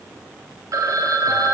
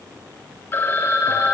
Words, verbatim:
(no speech)